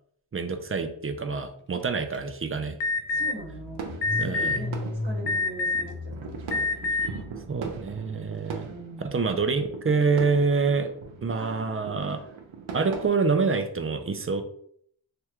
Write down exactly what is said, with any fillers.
めんどくさいっていうか、まあ、持たないからね、日がね。そうなのよ。うん。疲れのご様子になっちゃう。そうね。あと、まあ、ドリンク、まあ、アルコール飲めない人もいそう